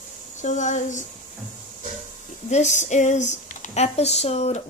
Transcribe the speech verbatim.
So guys, this is episode